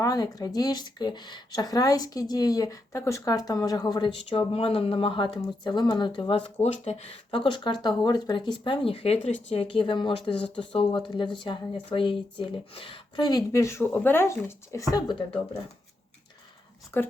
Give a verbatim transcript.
крадіжки, шахрайські дії. Також карта може говорити, що обманом намагатимуться виманити у вас кошти. Також карта говорить про якісь певні хитрості, які ви можете застосовувати для досягнення своєї цілі. Проявіть більшу обережність і все буде добре. Скорпіон.